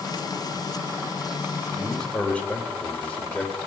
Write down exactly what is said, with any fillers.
These are respectively the subjective